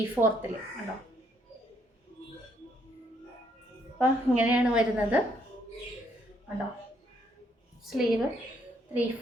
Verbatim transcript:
ഈ ഫോർത്തിൽ കണ്ടോ. അപ്പം ഇങ്ങനെയാണ് വരുന്നത് കണ്ടോ. Sleeve three